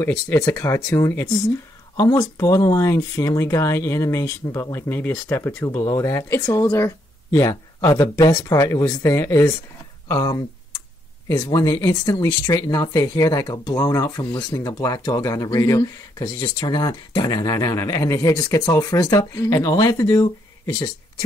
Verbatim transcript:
It's it's a cartoon. It's mm-hmm. almost borderline Family Guy animation, but like maybe a step or two below that. It's older. Yeah. Uh, the best part it was there is um, is when they instantly straighten out their hair that got blown out from listening to Black Dog on the radio, because mm-hmm. you just turn it on, down, down, down, down, and the hair just gets all frizzed up, mm-hmm. and all I have to do is just